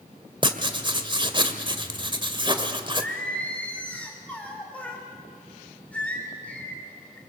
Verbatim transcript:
(no speech)